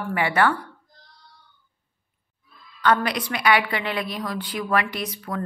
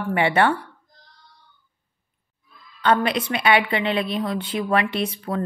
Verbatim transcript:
मैदा। अब मैं इसमें ऐड करने लगी हूँ जी वन टीस्पून